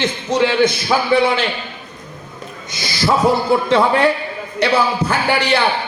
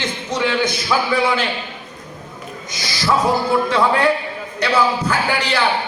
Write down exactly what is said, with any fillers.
দিনাজপুরের সম্মেলনে সফল করতে হবে এবং ভান্ডারিয়া